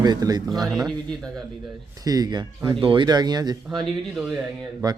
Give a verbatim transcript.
ਵੇਚ ਲਈਦੀਆਂ ਹਨਾ। ਹਾਂਜੀ ਵੀਰ ਜੀ ਇਦਾਂ ਕਰ ਲਈਦਾ ਜੀ। ਠੀਕ ਹੈ, ਦੋ ਹੀ ਰਹਿ ਗਈਆਂ ਜੀ। ਹਾਂਜੀ ਵੀਰ ਜੀ ਦੋ ਹੀ ਰਹਿ ਗਈਆਂ।